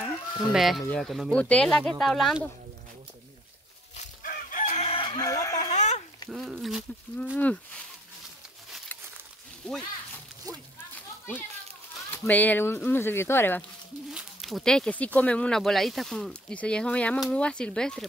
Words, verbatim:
Ve. Usted es la que está hablando. Me voy a pajar. Uy, uy, uy. Ve un, un escritor, va. Ustedes que sí comen una voladita, como, dice, y eso me llaman uva silvestre.